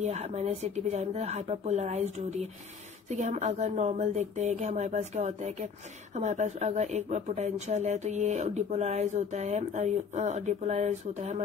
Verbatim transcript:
ये मैंने सिटी पे जाने मतलब हाइपर पोलराइज्ड हो रही है। जैसे कि हम अगर नॉर्मल देखते हैं कि हमारे पास क्या होता है कि हमारे पास अगर एक पोटेंशियल है तो ये डिपोलराइज होता है, डिपोलराइज होता है